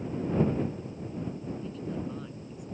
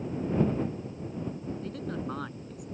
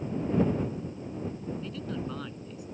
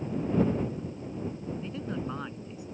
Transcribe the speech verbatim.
They did not mind, they said.